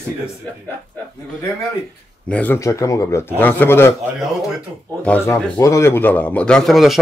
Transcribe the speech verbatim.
Nego gdje je Melik? Ne znam, čekamo ga, brate. Dan samo da... Ali auto je tu. Pa znam, godno gdje je budala. Dan samo da